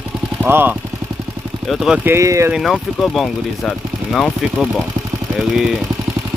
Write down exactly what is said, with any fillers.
Ó, eu troquei e ele não ficou bom, gurizada. Não ficou bom. Ele